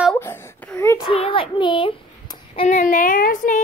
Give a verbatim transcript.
So pretty like me. And then there's Nancy.